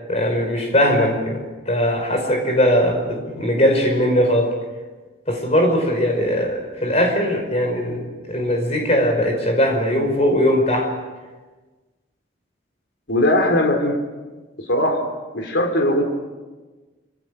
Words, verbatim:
يعني مش فاهمك انت، حاسك كده مجالش مني خالص. بس برضه في يعني في الاخر يعني المزيكا بقت شبهنا يوم فوق ويوم تحت. وده احلى ما فيه بصراحه، مش شرط الاغنيه